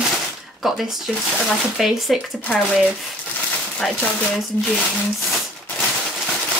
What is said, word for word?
Got this just like a basic to pair with like joggers and jeans.